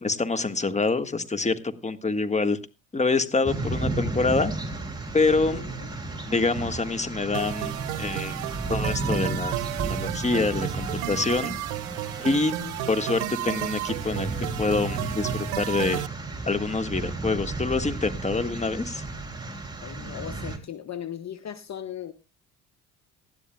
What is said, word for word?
estamos encerrados hasta cierto punto. Yo igual lo he estado por una temporada, pero digamos, a mí se me dan eh, todo esto de la tecnología, de la computación, y por suerte tengo un equipo en el que puedo disfrutar de algunos videojuegos. ¿Tú lo has intentado alguna vez? Ay, no, o sea, es que, no- bueno, mis hijas son